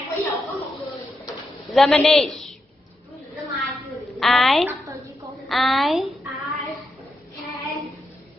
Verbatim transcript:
Germany. I I